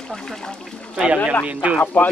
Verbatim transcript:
这样两年就。